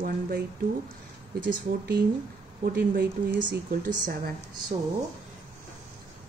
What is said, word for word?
one by two, which is fourteen. fourteen by two is equal to seven. So